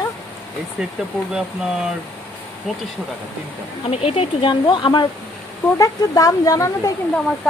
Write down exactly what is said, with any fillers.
এই সেটটা পড়বে আপনার পঁচিশশো টাকা তিনটা। আমি এটা একটু জানবো, আমার প্রোডাক্টের দাম জানানোটাই কিন্তু আমার